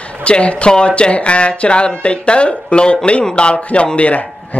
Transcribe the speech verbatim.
Che thò che à chả làm tịch tớ lột ní đòn nhom đi này